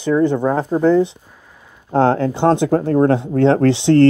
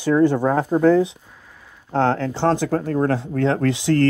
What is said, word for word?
series of rafter bays, uh, and consequently we're gonna we we see